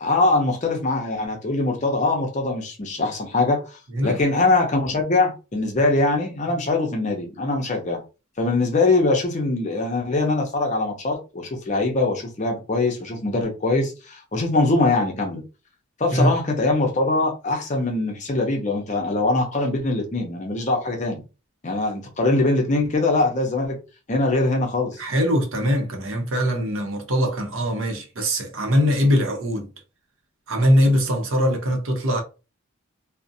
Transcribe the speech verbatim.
آه، أنا مختلف معاها، يعني هتقول لي مرتضى، آه، مرتضى مش مش أحسن حاجة، جميل. لكن أنا كمشجّع بالنسبة لي يعني، أنا مش عضو في النادي، أنا مشجّع، فبالنسبة لي باشوف ال أنا ليّا إن أنا أتفرّج على ماتشات وأشوف لعيبة وأشوف لعب كويس وأشوف مدرب كويس وأشوف منظومة يعني كاملة. فبصراحة كانت أيام مرتضى أحسن من من حسين لبيب، لو أنت لو أنا هاقارن بين الاتنين، أنا ما ليش دعوة بحاجة تاني، يعني أنت تقارن لي بين الاتنين كده لأ، هتلاقي الزمالك هنا غير هنا خالص. حلو تمام، كان ايام فعلا مرتضى كان اه ماشي، بس عملنا ايه بالعقود؟ عملنا ايه بالسمسرة اللي كانت تطلع